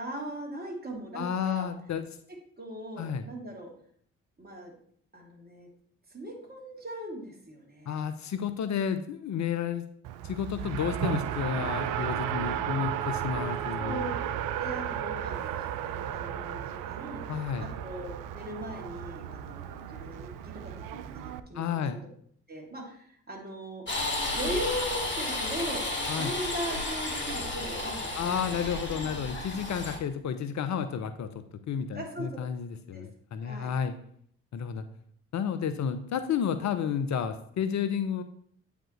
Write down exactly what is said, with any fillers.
ああ、ないかも。なんか、ああ、だす結構、はい。なんだろう、まあ、あのね、詰め込んじゃうんですよね。ああ、仕事で埋められ仕事とどうしても必要な両日に埋まってしまうという。そう。で、あとご飯食べたり、時間、はい。あと、寝る前に、あの、自分で日記とか書くので、日記に書はい。こうと思って、ま、あの、余裕を持ってるけど、はい。自分が気持ちいい方がああ、なるほどなるほど。いちじかんかけるとこいちじかんはんはちょっと枠を取っとくみたいな、あ、そういうそうそう、感じですよね。です。かね、はい。はい。なるほど。なので、その雑務は多分じゃあ、スケジューリング